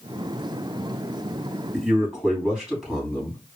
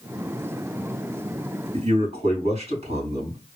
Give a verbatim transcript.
The Iroquois rushed upon them